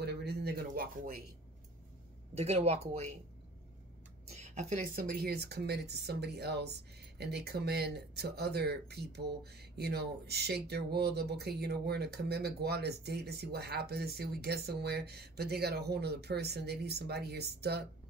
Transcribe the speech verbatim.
whatever it is, and they're going to walk away. They're going to walk away. I feel like somebody here is committed to somebody else, and they come in to other people, you know, shake their world up. Okay, you know, we're in a commitment. Go out, let's date. Let's see what happens. Let's see if we get somewhere. But they got a whole nother person. They leave somebody here stuck.